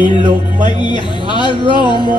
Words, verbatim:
لقمة حرام